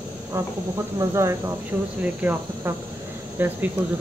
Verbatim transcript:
आपको बहुत मज़ा आएगा। आप शुरू से लेके आखिर तक रेसिपी को ज़रूर